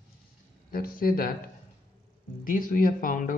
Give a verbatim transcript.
Let's say that this we have found out